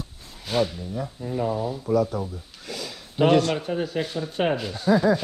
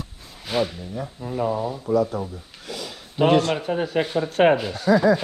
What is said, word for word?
Ładnie, nie? No. Polatałby. To Mercedes jak Mercedes.